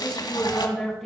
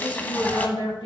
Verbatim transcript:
Thank you, Wonderful.